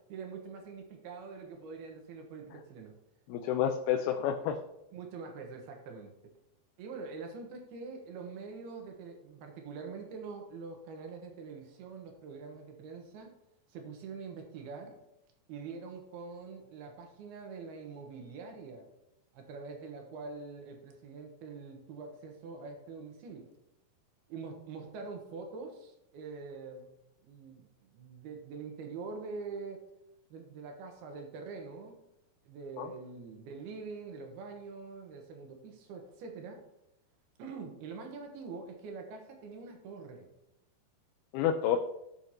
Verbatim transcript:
tiene mucho más significado de lo que podrían decir los políticos chilenos. Mucho más peso. Mucho más peso, exactamente. Y bueno, el asunto es que los medios, de tele, particularmente los, los canales de televisión, los programas de prensa, se pusieron a investigar y dieron con la página de la inmobiliaria a través de la cual el presidente el, tuvo acceso a este domicilio. Y mo mostraron fotos eh, de, del interior de, de, de la casa, del terreno, de, del, del living, de los baños, del segundo piso, etcétera. Y lo más llamativo es que la casa tenía una torre. ¿Una torre?